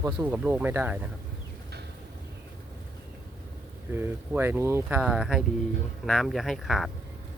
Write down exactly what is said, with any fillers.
ก็สู้กับโลกไม่ได้นะครับคือกล้วยนี้ถ้าให้ดีน้ำอย่าให้ขาด